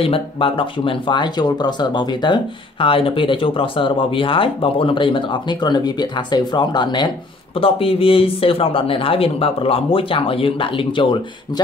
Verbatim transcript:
mất bạc document file cho browser bảo vệ tới hai np để cho browser bảo vệ hai bằng bộ np mất học ní còn là vì việc thả save from .net bắt đầu pv save from .net hai viên bạc lọ mỗi trăm ở dương đại linh trồi